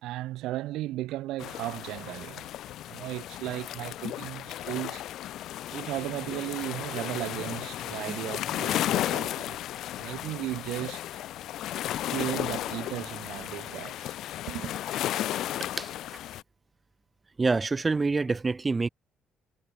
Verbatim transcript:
and suddenly it become like half jungle. You know, it's like my cooking skills it automatically you know rebel against the idea of cooking. Maybe we just create that eaters in our disguise. Yeah, social media definitely makes